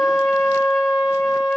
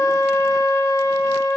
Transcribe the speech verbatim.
(no speech)